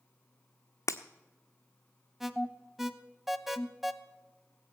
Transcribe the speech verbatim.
(no speech)